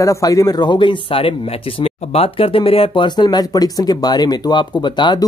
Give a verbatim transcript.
ज्यादा फायदे में रहोगे इन सारे मैचेस में। अब बात करते हैं मेरे पर्सनल मैच प्रेडिक्शन के बारे में, तो आपको बता दूं